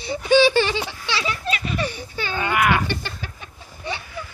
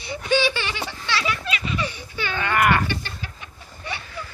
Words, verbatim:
Ah.